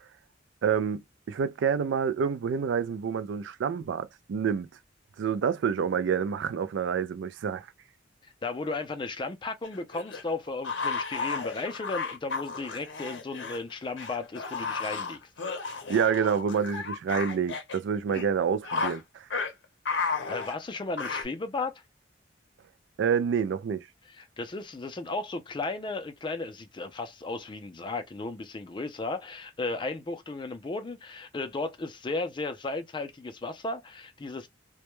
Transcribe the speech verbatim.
Ähm, ich würde gerne mal irgendwo hinreisen, wo man so ein Schlammbad nimmt. So, das würde ich auch mal gerne machen auf einer Reise, muss ich sagen. Da, wo du einfach eine Schlammpackung bekommst auf, auf einem sterilen Bereich oder da, wo es direkt äh, so ein, ein Schlammbad ist, wo du dich reinlegst. Ja, genau, wo man sich wirklich reinlegt. Das würde ich mal gerne ausprobieren. Äh, warst du schon mal in einem Schwebebad? Äh, nee, noch nicht. Das ist, das sind auch so kleine, kleine, es sieht fast aus wie ein Sarg, nur ein bisschen größer. Äh, Einbuchtungen im Boden. Äh, dort ist sehr, sehr salzhaltiges Wasser. Dieses